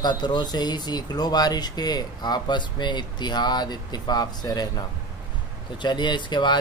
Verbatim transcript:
खतरों से ही सीख लो बारिश के, आपस में इत्तिहाद इत्तिफाक से रहना। तो चलिए इसके बाद